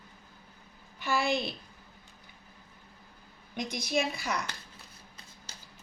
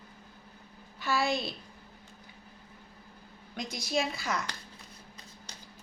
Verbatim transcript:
ไพ่เมจิเชียนค่ะ